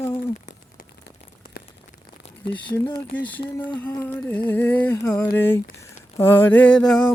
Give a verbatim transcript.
Krishna Krishna Hare Hare Hare Ram